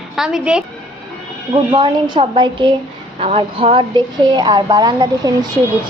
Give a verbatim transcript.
আমি দেখ good morning সবাইকে। আমার ঘর দেখে আর বারান্দা দেখে নিশ্চয়ই বুঝতে